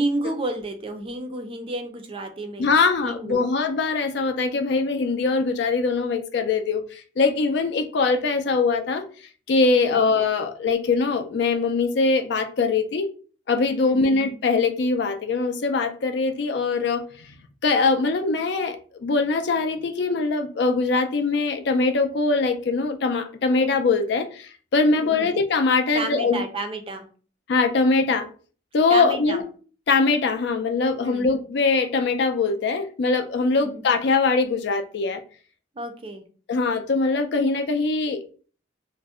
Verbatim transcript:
हिंगू बोल देते हो, हिंगू हिंदी एंड गुजराती मिक्स हाँ, हाँ, हिंगू। बहुत बार ऐसा होता है कि भाई मैं हिंदी और गुजराती दोनों मिक्स कर देती हूँ। लाइक इवन एक कॉल पे ऐसा हुआ था कि अ, हुँ, लाइक यू नो मैं मम्मी से बात कर रही थी। अभी दो हुँ, मिनट पहले की ही बात है कि मैं उससे बात कर रही थी और क अ, मतलब मैं बोलना चाह रही थी कि मतलब अ, गुजराती में टोमेटो को लाइक यू नो टमा टमेटा बोलते हैं, पर मैं बोल रही हुँ। थी टमाटर टामेटा, टामेटा, हाँ, टमेटा। तो टामेटा। मतलब टामेटा हाँ, मतलब हम हुँ, लोग में टमेटा बोलते हैं, मतलब हम हुँ, लोग हुँ। काठियावाड़ी गुजराती है। ओके। हाँ, तो मतलब कहीं न कहीं